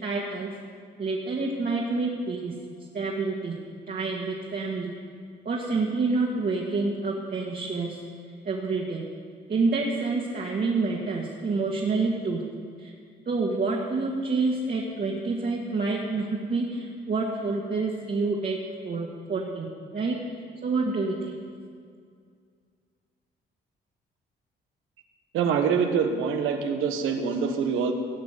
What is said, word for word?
titles. Later, it might mean peace, stability, time with family, or simply not waking up anxious every day. In that sense, timing matters emotionally too. So, what you chase at twenty-five might not be what fulfills you at four forty, right? So, what do you think? Yeah, I agree with your point. Like you just said, wonderfully all